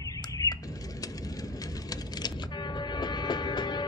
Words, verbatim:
(no speech)